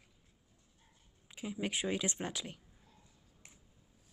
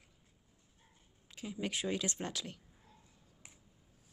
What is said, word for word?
Okay, make sure it is flatly.